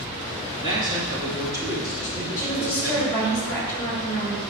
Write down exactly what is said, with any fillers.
Next, I'm going to go to is just make this. Just stir the bunny scratch to like